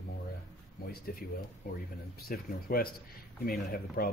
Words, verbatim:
more uh, moist, if you will, or even in the Pacific Northwest, you may not have the problem